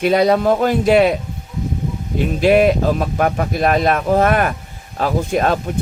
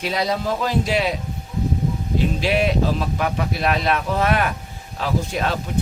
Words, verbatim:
Kilala mo ko hindi? Hindi. O magpapakilala ako ha. Ako si Apo